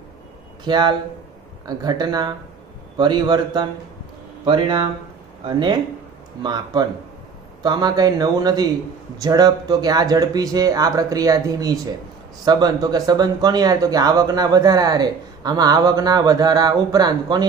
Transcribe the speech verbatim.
ખ્યાલ, ઘટના, પરિવર્તન, પરિણામ અને માપન. તો આમાં કંઈ નવું નથી. ઝડપ તો કે આ ઝડપી છે, આ પ્રક્રિયા ધીમી છે. સંબંધ તો કે સંબંધ કોની હારે? તો કે આવકના વધારા હારે. આમાં આવકના વધારા ઉપરાંત કોની